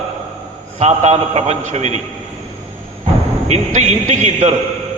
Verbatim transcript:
సాతాను ప్రపంచం ఇది. ఇంటి ఇంటికి ఇద్దరు,